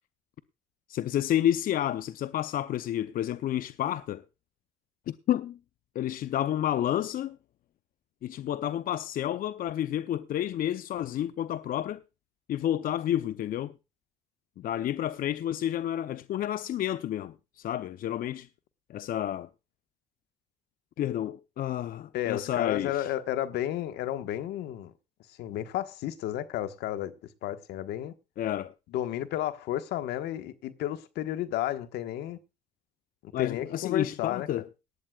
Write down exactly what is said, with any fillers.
Você precisa ser iniciado, você precisa passar por esse rito. Por exemplo, em Esparta, eles te davam uma lança e te botavam pra selva pra viver por três meses sozinho por conta própria e voltar vivo, entendeu? Dali pra frente você já não era. É tipo um renascimento mesmo, sabe? Geralmente, essa. Perdão. ah, É, os caras era, essas. era era bem, eram bem, assim, bem fascistas, né, cara? Os caras da da Esparta, assim, era bem Era. domínio pela força mesmo e, e pela superioridade, não tem nem, não tem Mas, nem o que assim, em conversar, né, cara? Esparta.